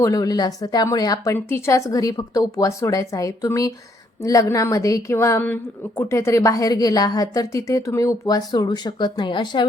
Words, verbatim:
बोलवलेलं असतं, त्यामुळे आपण तिच्याच घरी फक्त उपवास सोडायचा आहे. तुम्ही लग्नामध्ये किंवा कुठेतरी बाहेर गेला आहात तर तिथे तुम्ही उपवास सोडू शकत नाही. अशा